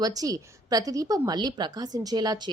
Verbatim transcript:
వచ్చి ప్రతి దీపం మళ్లీ ప్రకాశించేలా